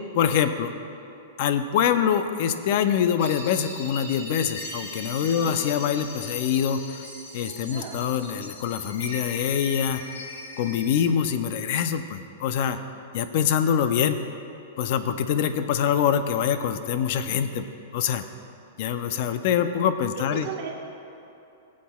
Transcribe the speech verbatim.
Por ejemplo, al pueblo este año he ido varias veces, como unas diez veces, aunque no he ido así a baile, pues he ido, este, hemos estado con la familia de ella, convivimos y me regreso, pues. O sea, ya pensándolo bien, pues, o sea, ¿por qué tendría que pasar algo ahora que vaya cuando esté mucha gente? O sea, ya, o sea, ahorita ya me pongo a pensar y...